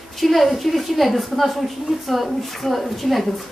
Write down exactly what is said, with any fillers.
В Челябинске, через Челябинск наша ученица учится в Челябинске.